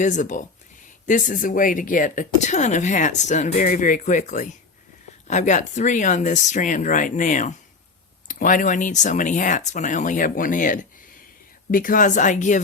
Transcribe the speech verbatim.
visible. This is a way to get a ton of hats done very, very quickly. I've got three on this strand right now. Why do I need so many hats when I only have one head? Because I give